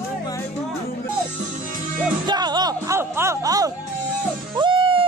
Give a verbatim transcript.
Oh my God.